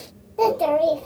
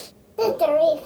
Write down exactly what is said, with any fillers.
The three